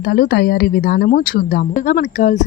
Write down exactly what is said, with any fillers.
తయారీ విధానము చూద్దాము. మనకు కావాల్సిన